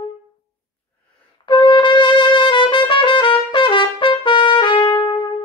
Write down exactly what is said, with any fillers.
(no speech)